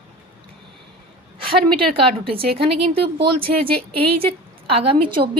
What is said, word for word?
হারমিটের card উঠেছে। এখানে কিন্তু বলছে যে এই যে আগামী চব্বিশ